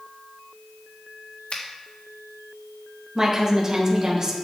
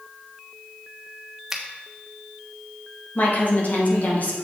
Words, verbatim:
My cousin attends me down to